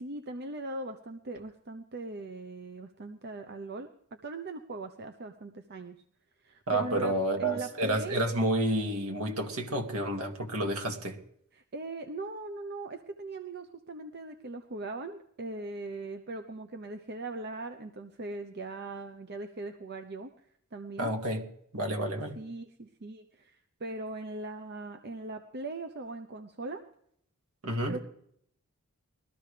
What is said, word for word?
Sí, también le he dado bastante, bastante, bastante a- al LOL. Actualmente no juego, hace, hace bastantes años. Pero Ah, en la, pero en eras, la eras, Play, eras muy, muy tóxico, ¿o qué onda? ¿Por qué lo dejaste? eh, no, no, no, es que tenía amigos justamente de que lo jugaban, eh, pero como que me dejé de hablar, entonces ya, ya dejé de jugar yo Ah, también. ok. Vale, vale, vale. Sí, sí, sí. Pero en la, en la Play, o sea, o en consola, creo que Ujú.